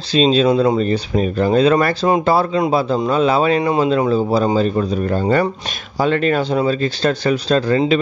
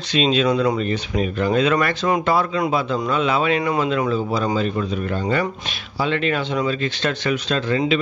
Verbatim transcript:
C engine வந்து நம்மளுக்கு use பண்ணியிருக்காங்க. இதில் மேக்ஸிமம் டார்க்குன்னு பார்த்தோம்னா லெவன் என்எம் வந்து நம்மளுக்கு போகிற மாதிரி கொடுத்துருக்குறாங்க. ஆல்ரெடி நான் சொன்ன மாதிரி கிக் ஸ்டார்ட் செல்ஃப் ஸ்டார்ட் ரெண்டுமே